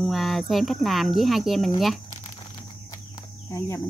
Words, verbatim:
Xem cách làm với hai chị em mình nha. Rồi giờ mình